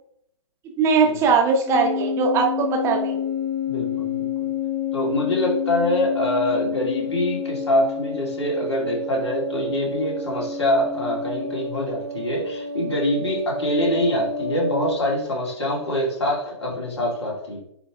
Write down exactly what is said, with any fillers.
इतने अच्छे आविष्कार किए जो आपको पता भी। बिल्कुल, बिल्कुल। तो मुझे लगता है अ, गरीबी के साथ में जैसे अगर देखा जाए तो ये भी एक समस्या अ, कहीं न कहीं हो जाती है कि गरीबी अकेले नहीं आती है, बहुत सारी समस्याओं को एक साथ अपने साथ लाती है।